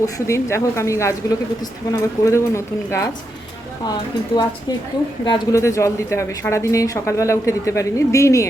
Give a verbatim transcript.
পরশু দিন। যাই হোক, আমি গাছগুলোকে প্রতিস্থাপন আবার করে দেবো নতুন গাছ, কিন্তু আজকে একটু গাছগুলোতে জল দিতে হবে। সারাদিনে সকালবেলা উঠে দিতে পারিনি, দিইনি